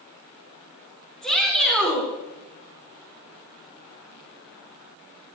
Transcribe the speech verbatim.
Damn you!